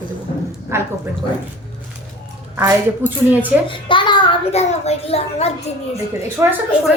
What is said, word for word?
দেবো কালকে ওপেন করে। আর এই যে পুচু নিয়েছে, তারা আমি দেখাবো এগুলো আমার জিনিস দেখে সরে সরে